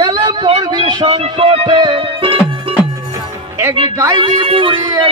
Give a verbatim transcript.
পড়বি সংকটে এক ডাইনি বুড়ি